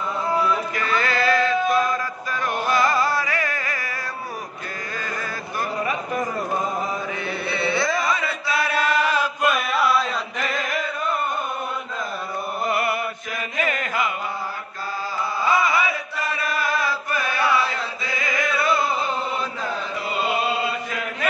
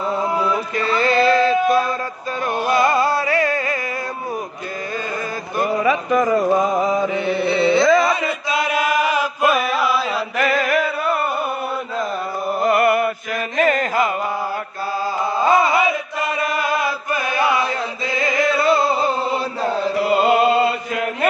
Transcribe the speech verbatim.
मुखे तोरत रवारे मुखे तोरत रवारे हर तरफ आया अंधेरो न रोशनी हवा का हर तरफ आया अंधेरो न रोशनी